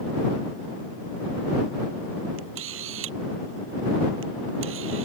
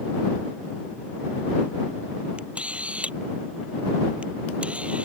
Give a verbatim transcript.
(no speech)